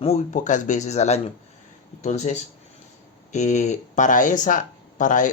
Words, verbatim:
muy pocas veces al año. Entonces, eh, para, esa, para,